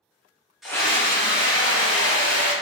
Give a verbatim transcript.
(no speech)